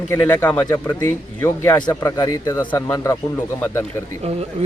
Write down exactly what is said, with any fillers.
केलेल्या कामाच्या प्रती योग्य अशा प्रकारे त्याचा सन्मान राखून लोक मतदान करतील.